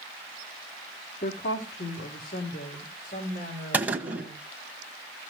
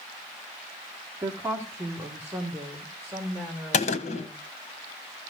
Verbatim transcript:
Their costume of a Sunday, some manner of a dinner.